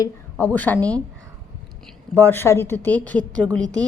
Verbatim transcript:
অবসানে বর্ষা ঋতুতে ক্ষেত্রগুলিতে